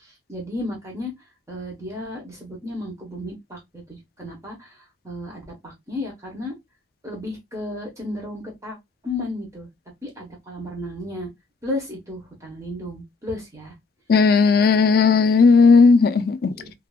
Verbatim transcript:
Jadi makanya eh, dia disebutnya Mangku Bumi Park gitu. Kenapa eh, ada parknya ya karena lebih ke cenderung ke taman gitu. Tapi ada kolam renangnya. Plus itu hutan lindung. Plus ya. Hmm.